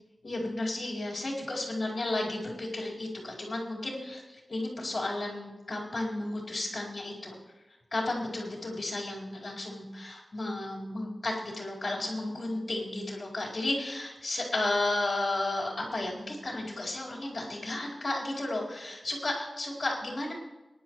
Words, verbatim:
Iya bener sih ya, saya juga sebenarnya lagi berpikir itu Kak, cuman mungkin ini persoalan kapan memutuskannya itu. Kapan betul-betul bisa yang langsung me meng-cut gitu loh Kak, langsung menggunting gitu loh Kak. Jadi se eee, apa ya, mungkin karena juga saya orangnya nggak tegaan Kak, gitu loh. Suka suka gimana